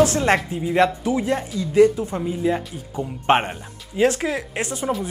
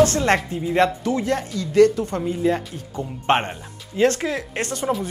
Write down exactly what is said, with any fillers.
Conoce la actividad tuya y de tu familia y compárala. Y es que esta es una función